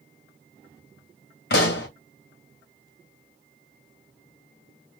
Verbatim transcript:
(no speech)